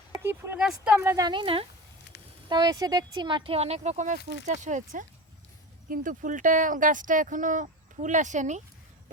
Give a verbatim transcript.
কি ফুল গাছ তো আমরা জানি না, তাও এসে দেখছি মাঠে অনেক রকমের ফুল চাষ হয়েছে, কিন্তু ফুলটা গাছটা এখনো ফুল আসেনি।